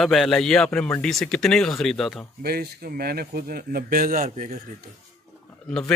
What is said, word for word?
बैल है ये आपने मंडी से कितने का खरीदा था? भाई इसको मैंने खुद नब्बे हजार रुपये का खरीदा। नब्बे